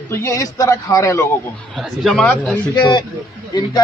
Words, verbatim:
तो ये इस तरह खा रहे हैं लोगों को। जमात इनके इनका